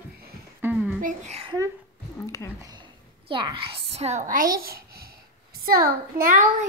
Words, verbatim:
Mm-hmm. With him. Okay. Yeah, so I, so now